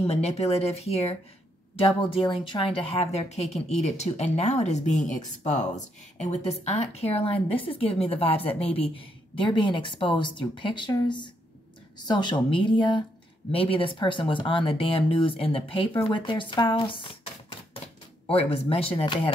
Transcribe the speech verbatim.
manipulative here, double dealing, trying to have their cake and eat it too. And now it is being exposed. And with this Aunt Caroline, this is giving me the vibes that maybe they're being exposed through pictures, social media. Maybe this person was on the damn news in the paper with their spouse, or it was mentioned that they had